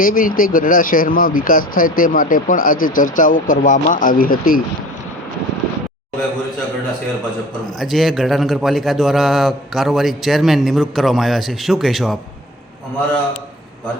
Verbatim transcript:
કેવી રીતે ગઢડા શહેરમાં વિકાસ થાય તે માટે પણ આજે ચર્ચાઓ કરવામાં આવી હતી। આજે ગઢડા નગરપાલિકા દ્વારા કારોબારી ચેરમેન નિમણૂક કરવામાં આવ્યા છે, શું કહેશો આપ? અમારા